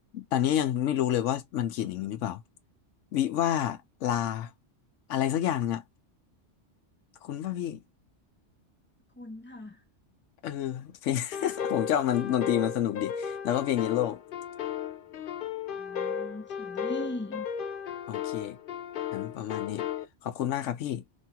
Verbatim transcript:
ตอนนี้ยังไม่รู้เลยว่ามันเขียนอย่างนี้หรือเปล่าวิว่าลาอะไรสักอย่างอ่ะคุณป่ะพี่คุณค่ะเออเพลงผมชอบมันดนตรีมันสนุกดีแล้วก็เพลงเยลโล่โอเคโอเคงั้นประมาณนี้ขอบคุณมากครับพี่